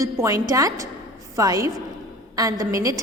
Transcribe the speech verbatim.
point at five and the minute